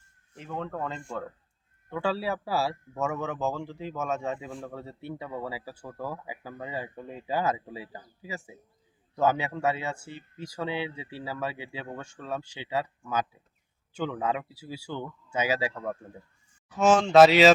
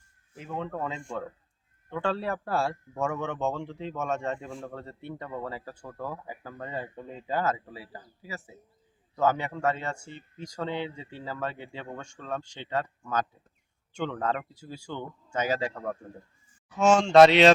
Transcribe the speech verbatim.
এই ভবনটা অনেক বড়। টোটালি আপনার বড় বড় ভবন যদি বলা যায় দেবেন্দ্র কলেজের তিনটা ভবন, একটা ছোট এক নম্বরের, আরেকটা হলো এটা, আরেকটা হলো এটা, ঠিক আছে। তো আমি এখন দাঁড়িয়ে আছি পিছনের যে তিন নাম্বার গেট দিয়ে প্রবেশ করলাম সেটার মাঠে। চলুন আরো কিছু কিছু জায়গা দেখাবো আপনাদের। এখন দাঁড়িয়ে